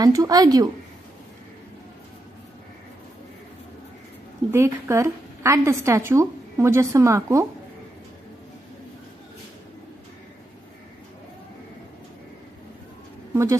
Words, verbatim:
and to argue. देखकर at the statue मुजस्समा को मुजस्समा